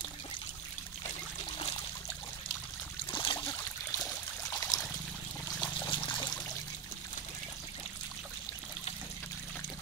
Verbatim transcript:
(no speech)